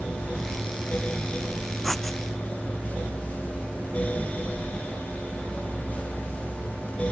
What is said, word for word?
(no speech)